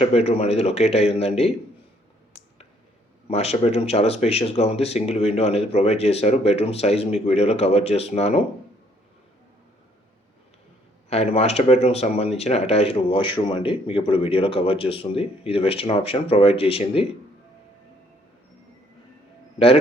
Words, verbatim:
Master bedroom అనేది locate అయి ఉందండి. మాస్టర్ బెడ్రూమ్ చాలా స్పేషియస్గా ఉంది. సింగిల్ విండో అనేది ప్రొవైడ్ చేశారు. బెడ్రూమ్ సైజ్ మీకు వీడియోలో కవర్ చేస్తున్నాను. అండ్ మాస్టర్ బెడ్రూమ్ సంబంధించిన అటాచ్డ్ వాష్రూమ్ అండి మీకు ఇప్పుడు వీడియోలో కవర్ చేస్తుంది. ఇది వెస్టర్న్ ఆప్షన్ ప్రొవైడ్ చేసింది.